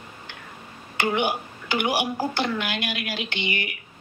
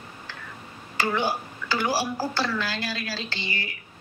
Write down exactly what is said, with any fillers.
Dulu dulu omku pernah nyari-nyari di